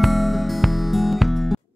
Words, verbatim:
(no speech)